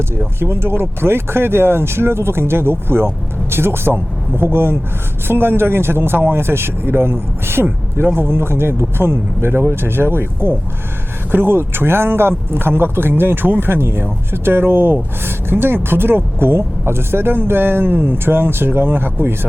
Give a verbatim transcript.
기본적으로 브레이크에 대한 신뢰도도 굉장히 높고요. 지속성 혹은 순간적인 제동 상황에서의 이런 힘, 이런 부분도 굉장히 높은 매력을 제시하고 있고, 그리고 조향감 감각도 굉장히 좋은 편이에요. 실제로 굉장히 부드럽고 아주 세련된 조향 질감을 갖고 있어요.